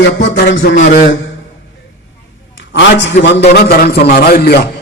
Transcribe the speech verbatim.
எப்ப தரேன்னு சொன்னாரு? ஆட்சிக்கு வந்தோட தரேன்னு சொன்னாரா இல்லையா?